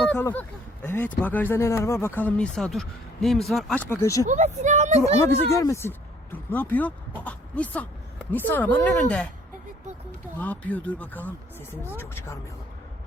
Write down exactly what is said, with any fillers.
Bakalım. Evet, bagajda neler var bakalım Nisa, dur. Neyimiz var? Aç bagajı. Baba, dur ama bizi görmesin. Dur, ne yapıyor? Aa, Nisa. Nisa arabanın önünde. Evet, bak orada. Ne yapıyor? Dur bakalım. Sesimizi çok çıkarmayalım.